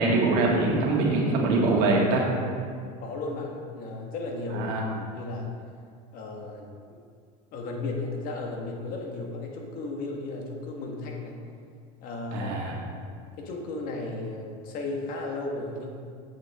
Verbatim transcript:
Em đi bộ ra biển tắm biển xong rồi đi bộ về ta. Có luôn bạn. Ờ, rất là nhiều À, như là ờ, ở gần biển nhá, thực ra ở gần biển có rất là nhiều các cái chung cư, ví dụ như là chung cư Mường Thanh này. Ờ, à, cái chung cư này xây khá là lâu rồi,